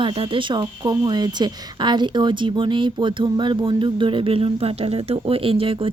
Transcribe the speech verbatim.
ফাটাতে সক্ষম হয়েছে। আর ও জীবনে এই প্রথমবার বন্দুক ধরে বেলুন ফাটালো, তো ও এনজয় করছে।